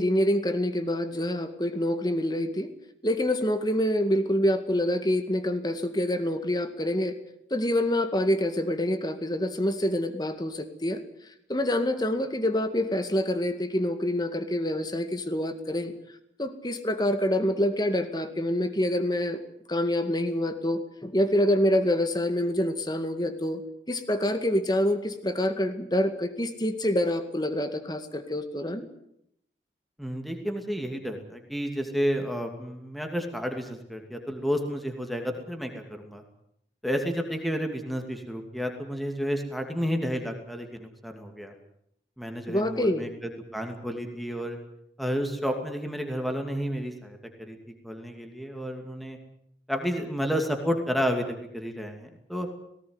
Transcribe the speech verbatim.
Engineering करने के बाद जो है आपको एक नौकरी मिल रही थी। लेकिन उस नौकरी में बिल्कुल भी आपको लगा कि इतने कम पैसों की अगर नौकरी आप करेंगे, तो जीवन में आप आगे कैसे बढ़ेंगे? काफ़ी ज़्यादा समस्याजनक बात हो सकती है। तो मैं जानना चाहूँगा कि जब आप ये फैसला कर रहे थे कि नौकरी ना करके व्यवसाय की शुरुआत करें, तो किस प्रकार का डर मतलब क्या डर था आपके मन में कि अगर मैं कामयाब नहीं हुआ तो? या फिर अगर मेरा व्यवसाय में मुझे नुकसान हो गया तो? किस प्रकार के विचारों, किस प्रकार का डर, किस चीज़ से डर आपको लग रहा था ख़ास करके उस दौरान? हुँ, देखिए मुझे यही डर था कि जैसे अ, मैं अगर स्टार्ट बिज़नेस कर दिया तो लॉस मुझे हो जाएगा तो फिर मैं क्या करूँगा? तो ऐसे ही जब देखिए मैंने बिज़नेस भी शुरू किया तो मुझे जो है स्टार्टिंग में ही ढाई लाख का देखिए नुकसान हो गया। मैंने जो है मॉल वाक़ई, में एक दुकान खोली थी और अ, उस शॉप में देखिए मेरे घरवालों ने ही मेरी सहायता करी थी खोलने के लिए और उन्होंने काफ़ी ज मतलब सपोर्ट करा अभी तक भी कर ही रहे हैं। तो